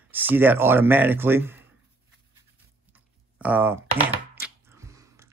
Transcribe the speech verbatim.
see that automatically. Uh, man,